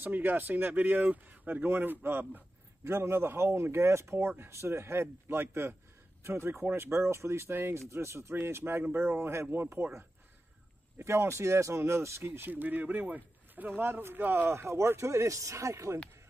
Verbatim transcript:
Some of you guys seen that video. We had to go in and uh, drill another hole in the gas port so that it had like the two and three quarter inch barrels for these things. And this is a three inch Magnum barrel, only had one port. If y'all want to see that, it's on another skeet shooting video. But anyway, I did a lot of uh, work to it. It's cycling